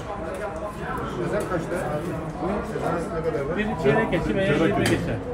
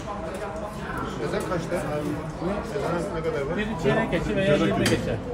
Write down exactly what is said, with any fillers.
Sezen kaçta? Sezen ne kadar var? Bir çeyrek geçi veya yirmi geçer.